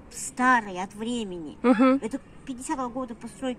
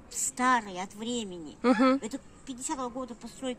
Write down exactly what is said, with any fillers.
старый от времени. Угу. Это пятидесятого года постройки.